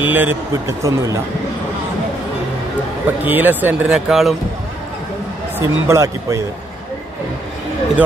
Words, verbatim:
നല്ലൊരു പിടുത്തൊന്നുമില്ല. ഇപ്പം കീല സെൻറ്ററിനേക്കാളും സിമ്പിളാക്കിപ്പോയത്.